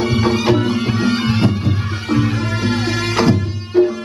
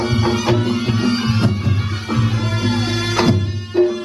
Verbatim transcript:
(no speech)